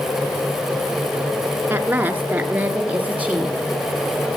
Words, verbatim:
At last that landing is achieved.